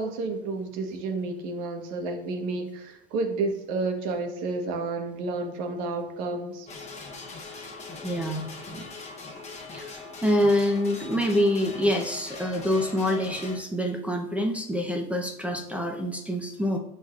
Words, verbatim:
also improves decision making also, like we make quick dis- uh, choices and learn from the outcomes. Yeah. And maybe, yes, uh, those small decisions build confidence. They help us trust our instincts more.